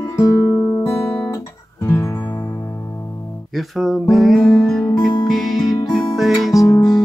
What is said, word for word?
If a man could be two places